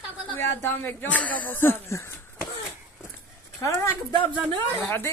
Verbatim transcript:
ويا دامك جون قبل صار خلاص راكب داب زنور